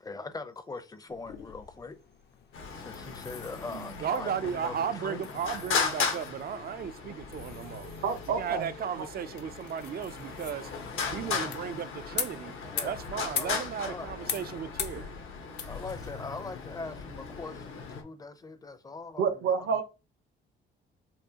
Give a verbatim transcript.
Hey, I got a question for him real quick. Since he said, uh, y'all got it. I'll bring him. I'll bring him back up, but I, I ain't speaking to him no more. Oh, you okay. Can have that conversation with somebody else because we want to bring up the Trinity. Yeah. That's fine. Let him have a conversation with Terry. I like that. I like to ask him a question too. That's it. That's all. Well, well hold,